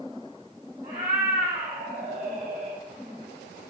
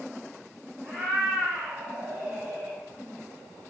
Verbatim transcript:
(no speech)